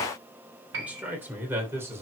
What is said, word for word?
It strikes me that this is